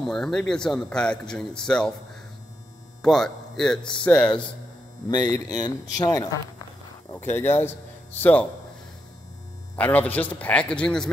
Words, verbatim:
somewhere, maybe it's on the packaging itself, but it says made in China. Okay, guys? So, I don't know if it's just the packaging that's